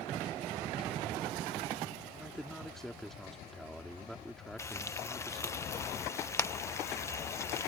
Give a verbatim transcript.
I did not accept his hospitality without retracting my decision.